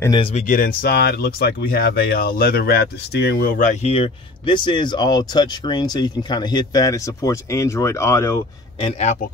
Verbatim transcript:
And as we get inside, it looks like we have a uh, leather wrapped steering wheel right here. This is all touchscreen, so you can kind of hit that. It supports Android Auto and Apple